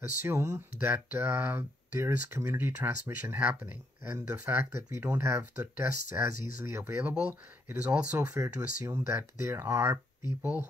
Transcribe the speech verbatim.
assume that uh, there is community transmission happening. And the fact that we don't have the tests as easily available, it is also fair to assume that there are people